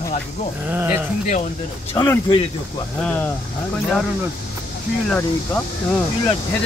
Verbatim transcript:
가지고 아. 내 중대원들은 전원 교회를 듣고 왔거든. 아. 근데 하루는 주일날이니까 어. 주일날